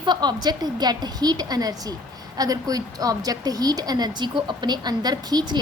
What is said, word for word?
if a object get heat energy, अगर कोई object heat energy को अपने अंदर खींच ले